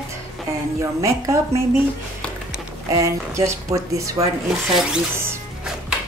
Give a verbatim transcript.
and your makeup maybe, and just put this one inside this